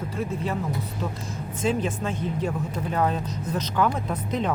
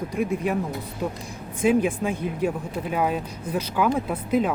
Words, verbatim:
три дев'яносто. Це м'ясна гільдія виготовляє з вершками та стиля.